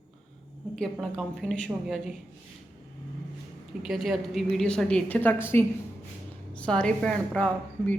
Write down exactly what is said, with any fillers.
ਬਾਕੀ ਆਪਣਾ ਕੰਮ ਫਿਨਿਸ਼ ਹੋ ਗਿਆ ਜੀ। ਠੀਕ ਹੈ ਜੀ, ਅੱਜ ਦੀ ਵੀਡੀਓ ਸਾਡੀ ਇੱਥੇ ਤੱਕ ਸੀ। ਸਾਰੇ ਭੈਣ ਭਰਾ